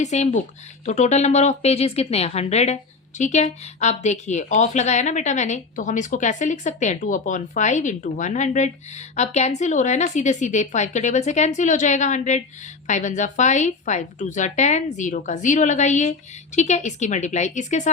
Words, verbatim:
Same book, तो total number of pages कितने हैं, हंड्रेड है। ठीक है, अब देखिए ऑफ लगाया ना बेटा मैंने, तो हम इसको कैसे लिख सकते हैं, two upon five into one hundred. अब कैंसिल हो रहा है ना, सीधे सीधे फाइव के टेबल से कैंसिल हो जाएगा हंड्रेड, फाइव वन जा फाइव, फाइव टू जा टेन, जीरो का जीरो लगाइए। ठीक है, इसकी मल्टीप्लाई इसके साथ